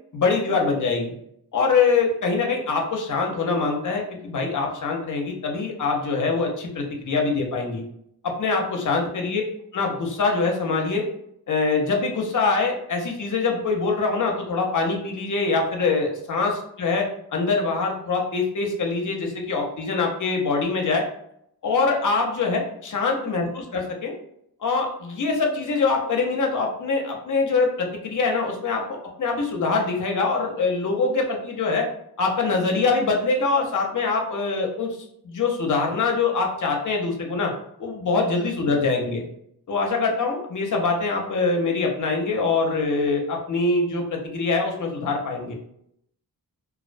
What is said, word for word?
बड़ी दीवार बन जाएगी और कहीं न कहीं आपको शांत होना माँगता है क्योंकि भाई आप शांत रहेंगी तभी आप जो है वो अच्छी प्रतिक्रिया भी दे पाएँगी। अपने आप को शांत करिए, अपना गुस्सा जो है सँभालिए। अ, जब भी गुस्सा आए, ऐसी चीज़ें जब कोई बोल रहा हो ना तो थोड़ा पानी पी लीजिए या फिर साँस जो है अंदर-बाहर थोड़ा तेज़-तेज़ कर लीजिए जिससे कि ऑक्सीजन आपके बॉडी में जाए और आप जो है शांत महसूस कर सकें। अ, ये सब चीज़ें जो आप करेंगी ना तो अपने अपने जो है प्रतिक्रिया है ना उसमें आपको अपने आप ही सुधार दिखेगा और अ, लोगों के प्रति जो है आपका नज़रिया भी बदलेगा और साथ में आप अ, उस जो सुधारना जो आप चाहते हैं दूसरे को ना, वो बहुत जल्दी सुधर जाएँगे। तो आशा करता हूँ ये सब बातें आप अ, मेरी अपनाएँगे और अ, अपनी जो प्रतिक्रिया है उसमें सुधार पाएँगे।